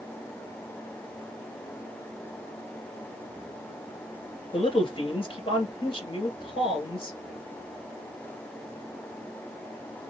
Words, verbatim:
The little fiends keep on pinching me with tongs.